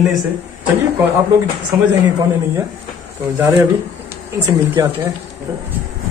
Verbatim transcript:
से। चलिए आप लोग समझ जाएंगे कौन है नहीं है, तो जा रहे हैं अभी, इनसे मिल के आते हैं।